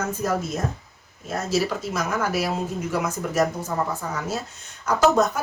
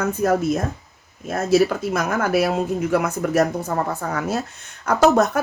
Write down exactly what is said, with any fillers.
finansial dia, ya. Jadi pertimbangan ada yang mungkin juga masih bergantung sama pasangannya, atau bahkan